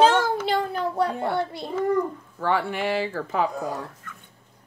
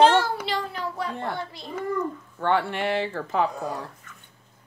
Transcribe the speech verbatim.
No, no, no. What yeah. will it be? Rotten egg or popcorn?